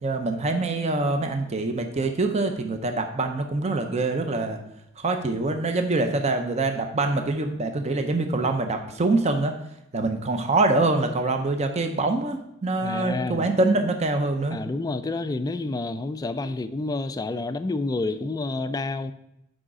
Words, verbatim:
Nhưng mà mình thấy mấy, ơ, mấy anh chị mà chơi trước á thì người ta đập banh nó cũng rất là ghê, rất là khó chịu á. Nó giống như là, sao ta, người ta đập banh mà, kiểu như, bạn cứ nghĩ là giống như cầu lông mà đập xuống sân á, là mình còn khó đỡ hơn là cầu lông nữa, do cái bóng á, nó cái À. quán tính nó nó cao hơn nữa. À, đúng rồi, cái đó thì nếu như mà hổng sợ banh thì cũng, ơ, sợ là nó đánh vô người thì cũng, ơ, đau.